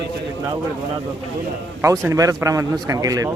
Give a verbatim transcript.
पावसाने बऱ्याच प्रमाणात नुकसान केलंय.